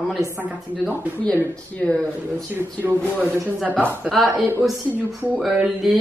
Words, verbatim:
vraiment les cinq articles dedans. Du coup il y a le petit, euh, il y a aussi le petit logo de Oceans Apart. Ah et aussi du coup euh, les